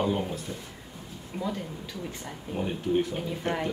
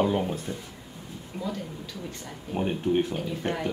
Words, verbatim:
How long was that? More than two weeks, I think. More than two weeks. And if I